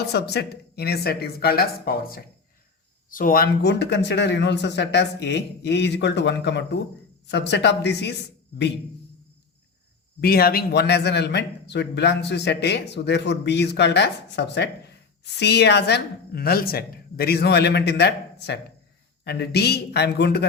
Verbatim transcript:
subset in a set is called as power set. So I am going to consider universal set as A. A is equal to one comma two. Subset of this is B. B having one as an element, so it belongs to set A. So therefore B is called as subset. C as an null set. There is no element in that set. And D I am going to